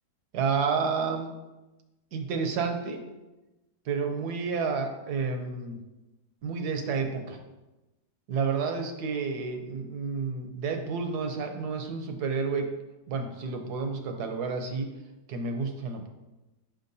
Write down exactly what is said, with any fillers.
Ah, interesante, pero muy, ah, em, muy de esta época. La verdad es que mm, Deadpool no es, a- no es un superhéroe, bueno, si lo podemos catalogar así, que me guste, ¿no?